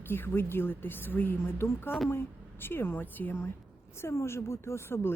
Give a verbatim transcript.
яких ви ділитесь своїми думками чи емоціями. Це може бути особливо.